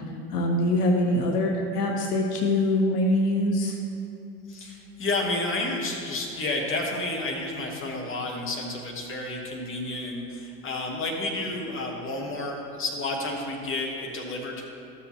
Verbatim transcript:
Um, do you have any other apps that you maybe use? Yeah, I mean, I use just yeah, definitely. I use my phone a lot in the sense of it's very convenient. Um, like we do uh, Walmart. So a lot of times we get it delivered